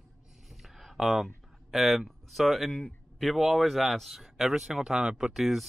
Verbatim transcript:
Um, and so, and people always ask, every single time I put these